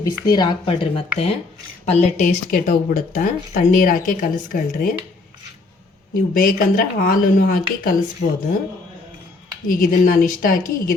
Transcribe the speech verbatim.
ಬಿಸಿನೀರು ಹಾಕ್ಬೇಡ್ರಿ, ಮತ್ತೆ ಪಲ್ಯ ಟೇಸ್ಟ್ ಕೆಟ್ಟೋಗ್ಬಿಡುತ್ತೆ. ತಣ್ಣೀರು ಹಾಕಿ ಕಲಿಸ್ಕೊಳ್ರಿ. ನೀವು ಬೇಕಂದ್ರೆ ಹಾಲನ್ನು ಹಾಕಿ ಕಲಿಸ್ಬೋದು. ಈಗ ಇದನ್ನು ನಾನು ಇಷ್ಟ ಹಾಕಿ ಈಗ